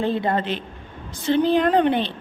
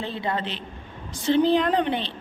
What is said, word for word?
தலையிடாதே. சிறுமியானவனை